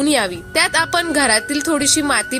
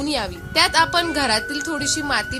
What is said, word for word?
यावी. त्यात आपण घरातील थोडीशी माती